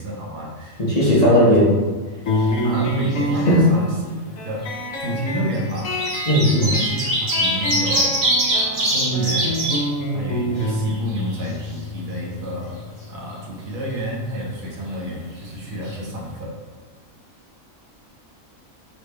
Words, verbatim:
的话，你提起三个点啊，对，一方面是它的一个主题特别棒。嗯，我们其实里面有啊动物园，还有一个西部牛仔主题的一个啊主题乐园，还有水上乐园，就是去了这三个。